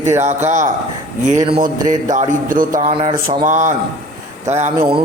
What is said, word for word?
রাখা এর মধ্যে দারিদ্রতা আনার সমান। তাই আমি অনু